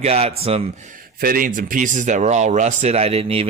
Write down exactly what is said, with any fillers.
got some fittings and pieces that were all rusted. I didn't even